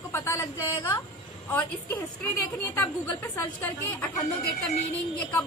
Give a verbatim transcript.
को पता लग जाएगा। और इसकी हिस्ट्री देखनी है तो आप गूगल पे सर्च करके अठन्नो गेट का मीनिंग, ये कब